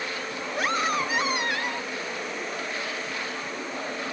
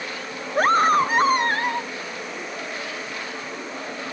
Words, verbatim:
(no speech)